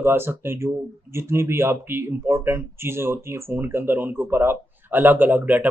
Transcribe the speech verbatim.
लगा सकते हैं। जो जितनी भी आपकी इंपॉर्टेंट चीज़ें होती हैं फ़ोन के अंदर, उनके ऊपर आप अलग अलग डाटा